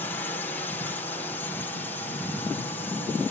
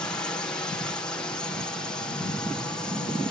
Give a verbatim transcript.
(no speech)